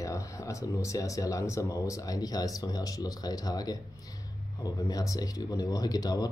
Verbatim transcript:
Ja, also nur sehr, sehr langsam aus. Eigentlich heißt es vom Hersteller drei Tage. Aber bei mir hat es echt über eine Woche gedauert.